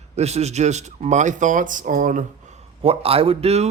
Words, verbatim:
This is just my thoughts on what I would do.